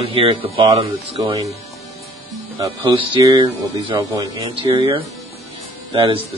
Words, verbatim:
Here at the bottom that's going uh, posterior, well these are all going anterior. That is the